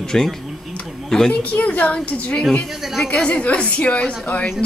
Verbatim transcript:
Drink? You're going I think to... you're going to drink it because it was yours, Orange.